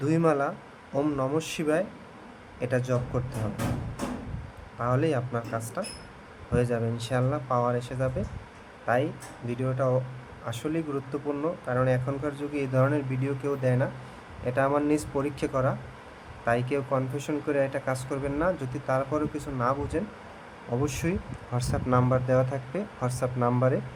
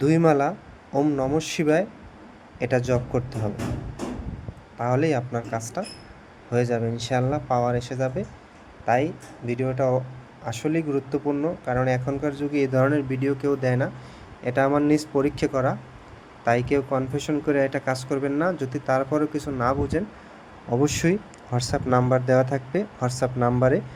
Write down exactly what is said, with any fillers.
দুই মালা ওম নমঃ শিবায় এটা জপ করতে হবে, তাহলেই আপনার কাজটা হয়ে যাবে ইনশাআল্লাহ, পাওয়ার এসে যাবে। তাই ভিডিওটা আসলেই গুরুত্বপূর্ণ, কারণ এখনকার যুগে এই ধরনের ভিডিও কেউ দেয় না। এটা আমার নিজ পরীক্ষা করা, তাই কেউ কনফিউশন করে এটা কাজ করবেন না। যদি তারপরেও কিছু না বুঝেন অবশ্যই হোয়াটসঅ্যাপ নাম্বার দেওয়া থাকবে, হোয়াটসঅ্যাপ নাম্বারে